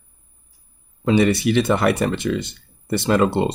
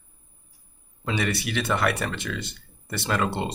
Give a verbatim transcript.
When it is heated to high temperatures, this metal glows.